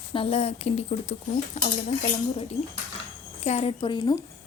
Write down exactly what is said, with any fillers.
நல்லா கிண்டி கொடுத்துக்குவோம். அவ்வளோதான், கிழங்கும் ready. Carrot பொரியலும்